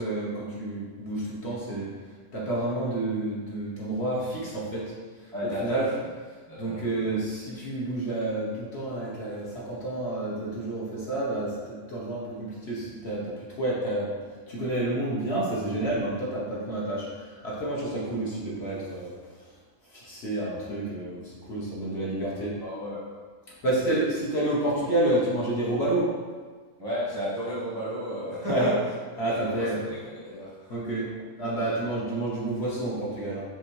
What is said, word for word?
Euh, quand tu bouges tout le temps, t'as pas vraiment d'endroit de, fixe en fait. Ouais, au final. Donc euh, si tu bouges là, tout le temps avec euh, cinquante ans, euh, t'as toujours fait ça, bah, c'est peut-être un peu compliqué. Si t'as, t'as plus trop, ouais, t'as, tu connais le monde bien, ça c'est génial, mais en même temps t'as pas de point d'attache. Après moi je trouve ça cool aussi de pas être euh, fixé à un truc, euh, c'est cool, ça donne de la liberté. Ah ouais. Bah si t'es si allé au Portugal, tu mangeais des robalos. Ouais, j'ai adoré le robalo. Euh... ah t'as fait. Ok. Ah bah tu manges, tu manges du bon poisson au Portugal.